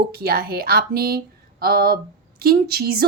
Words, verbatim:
किया है? आपने अ, किन चीज़ों